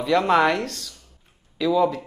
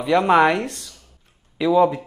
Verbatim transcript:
nove a mais, eu obtenho